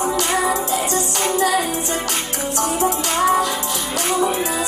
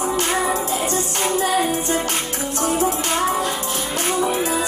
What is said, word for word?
내 자신 나를 자꾸 지워봐 너무나